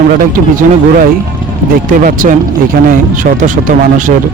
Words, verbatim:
ক্যামেরাটা একটু পিছনে ঘোরাই, দেখতে পাচ্ছেন এখানে শত শত মানুষের